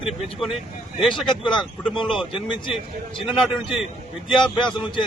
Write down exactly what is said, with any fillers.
పెంచుకొని దేశగత్ కుటుంబంలో జన్మించి చిన్ననాటి నుంచి విద్యాభ్యాసం నుంచి